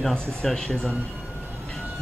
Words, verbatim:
Grâce à chers amis.